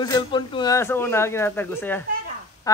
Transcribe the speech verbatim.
Yung cellphone ko nga sa una, ginatago saya.